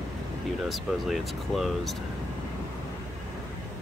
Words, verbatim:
even though supposedly it's closed.